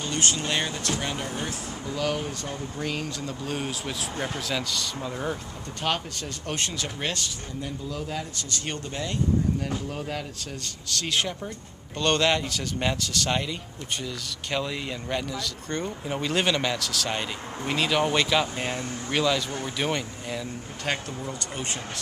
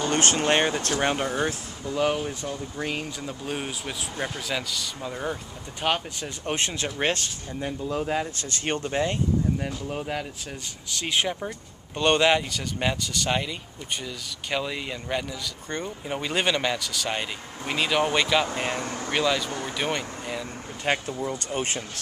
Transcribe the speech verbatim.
pollution layer that's around our Earth. Below is all the greens and the blues, which represents Mother Earth. At the top it says Oceans at Risk, and then below that it says Heal the Bay, and then below that it says Sea Shepherd. Below that, he says Mad Society, which is Kelly and Ratna's crew. You know, we live in a mad society. We need to all wake up and realize what we're doing and protect the world's oceans.